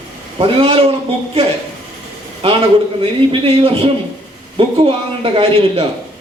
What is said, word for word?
പതിനാലോളം book ആണ് കൊടുക്കുന്നത്. ഇനി പിന്നെ ഈ വർഷം ബുക്ക് വാങ്ങേണ്ട കാര്യമില്ല.